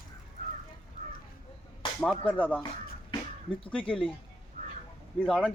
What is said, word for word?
माफ कर दादा, मी चुकी केली. मी झाडांची